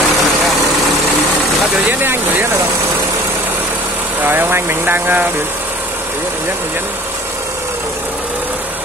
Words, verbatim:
À, biểu diễn đi anh, biểu diễn được không? Rồi ông anh mình đang uh, biểu, biểu diễn, biểu diễn, biểu diễn.